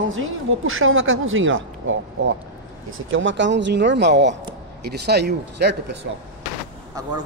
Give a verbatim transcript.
Macarrãozinho, vou puxar o macarrãozinho, ó. Ó, ó. Esse aqui é um macarrãozinho normal, ó. Ele saiu, certo, pessoal? Agora